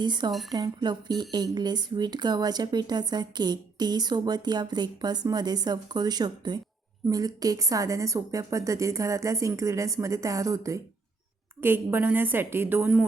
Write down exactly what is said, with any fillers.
Soft and fluffy eggless wheat गव्हाच्या पिठाचा cake T सोबत या ब्रेकफास्टमध्ये सर्व करू शकतोय। मिल्क केक साध्याने सोप्या पद्धतीत घरातल्याच इन्ग्रेडियंट्समध्ये तयार होतोय। केक बनवण्यासाठी दोन